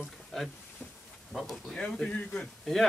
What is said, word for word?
I'd probably. Yeah, we can hear you good. Yeah.